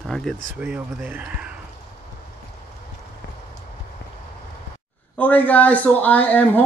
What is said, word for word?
Target this way over there. Okay guys, so I am home.